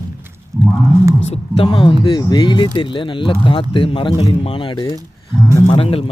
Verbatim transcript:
சுத்தமாக வந்து வெயிலே தெரியல, நல்ல காற்று, மரங்களின் மாநாடு. இந்த மரங்கள்